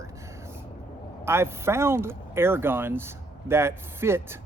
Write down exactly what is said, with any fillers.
I found air guns that fit